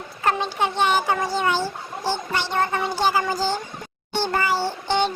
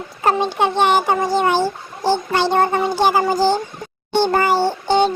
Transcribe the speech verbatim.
comment करके आया था मुझे भाई, एक भाई ने और कमेंट किया था मुझे कि भाई एट